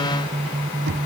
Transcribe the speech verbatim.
(no speech)